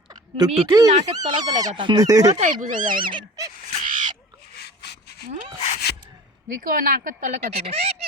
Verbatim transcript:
টুকটুকি নাকের তলা তলা কথা কথাই বোঝা যায় না। হুম বিকো নাকের তলা কথা